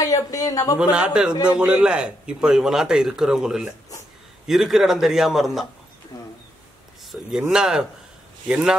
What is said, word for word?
இவன் ஆட்ட இருந்தவங்களும் இல்ல, இப்ப இவன் ஆட்ட இருக்கிறவங்களும் இல்ல. இருக்கிற இடம் தெரியாம இருந்தான். என்ன என்ன